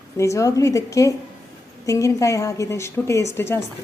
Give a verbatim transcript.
ನಿಜವಾಗ್ಲೂ ಇದಕ್ಕೆ ತೆಂಗಿನಕಾಯಿ ಹಾಕಿದಷ್ಟು ಟೇಸ್ಟ್ ಜಾಸ್ತಿ.